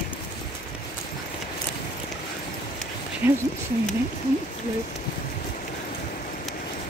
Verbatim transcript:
She hasn't seen it, thankfully.